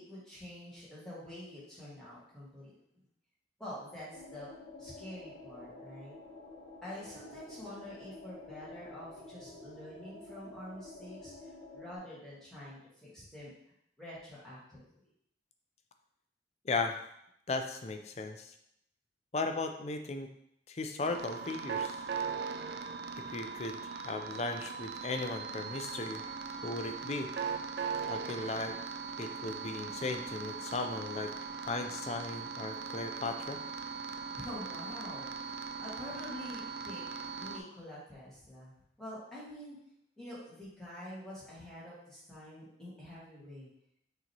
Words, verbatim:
it would change the way you turn out completely. Well, that's the scary part, right? I sometimes wonder if we're better off just learning from our mistakes rather than trying to fix them retroactively. Yeah, that makes sense. What about meeting historical figures? If you could have lunch with anyone from history, who would it be? I feel like it would be insane to meet someone like Einstein or Cleopatra. Oh, wow. I'll probably pick Nikola Tesla. Well, I mean, you know, the guy was ahead of his time in every way.